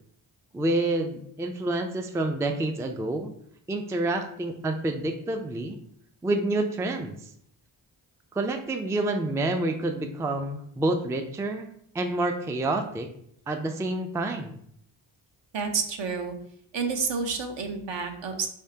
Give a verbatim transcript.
With influences from decades ago interacting unpredictably with new trends. Collective human memory could become both richer and more chaotic at the same time. That's true. And the social impact of s-